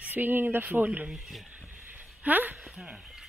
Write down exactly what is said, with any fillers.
Swinging the phone. Huh? Yeah.